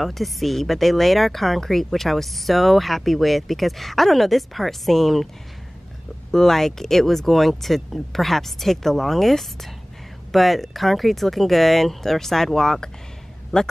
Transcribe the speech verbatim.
to see, but they laid our concrete, which I was so happy with, because I don't know, this part seemed like it was going to perhaps take the longest, but concrete's looking good, or sidewalk.